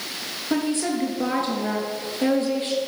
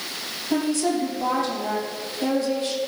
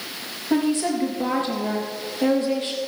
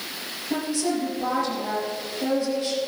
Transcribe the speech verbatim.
When he said goodbye to her, there was a